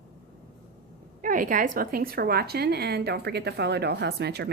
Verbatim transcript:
Alright guys, well thanks for watching, and don't forget to follow Dollhouse Metro